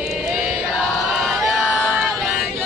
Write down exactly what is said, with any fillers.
Ella